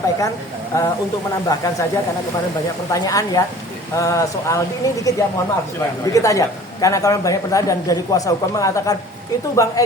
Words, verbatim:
Sampaikan uh, untuk menambahkan saja karena kemarin banyak pertanyaan ya uh, soal ini dikit ya, mohon maaf dikit aja karena kemarin banyak pertanyaan dan dari kuasa hukum mengatakan itu Bang